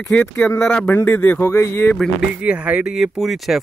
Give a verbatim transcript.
खेत के अंदर आप भिंडी देखोगे, ये भिंडी की हाइट ये पूरी छह